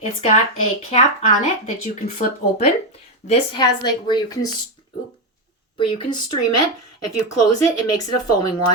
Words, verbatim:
It's got a cap on it that you can flip open. This has like where you can where you can stream it. If you close it, it makes it a foaming one.